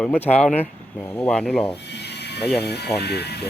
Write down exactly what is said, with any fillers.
เมื่อเช้านะเมื่อวานนี่หล่อก็ยังอ่อนอยู่เดี๋ยว